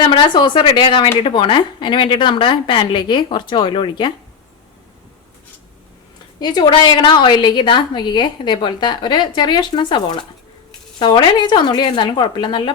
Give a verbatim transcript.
നമ്മുടെ സോസ് റെഡിയാക്കാൻ വേണ്ടിയിട്ട് പോണേ. അതിന് വേണ്ടിയിട്ട് നമ്മുടെ പാനിലേക്ക് കുറച്ച് ഓയിൽ ഒഴിക്കാം. ഈ ചൂടായേക്കണ ഓയിലിലേക്ക് ഇതാ നോക്കിക്കേ, ഇതേപോലത്തെ ഒരു ചെറിയ കഷ്ണം സവോള, സവോള അല്ലെങ്കിൽ ചുവന്നുള്ളി എന്തായാലും കുഴപ്പമില്ല, നല്ല